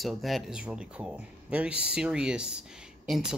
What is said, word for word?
So that is really cool. Very serious, intellectual.